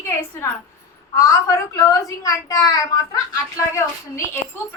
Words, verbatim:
ఇస్తున్నాను. Offer closing అంటే మాత్రం అట్లాగే వస్తుంది. ఎక్కువ